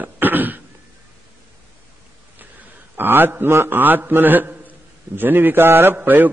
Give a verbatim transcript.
आत्म आत्मनः जन विकार प्रयुक्त